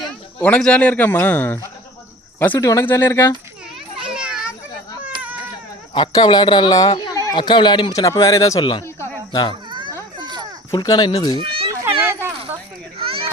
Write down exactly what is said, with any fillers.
உனக்கு ஜாலியாக இருக்காம்மா? பசுக்குட்டி உனக்கு ஜாலியாக இருக்கா? அக்கா விளையாடுறாள்ல, அக்கா விளையாடி முடிச்சேன். அப்போ வேறு ஏதாவது சொல்லலாம். ஆ ஃபுல்கானா என்னது?